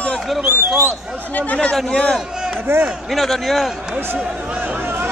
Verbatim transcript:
اضربوا الرصاص. مين يا دانيال؟ مين يا دانيال؟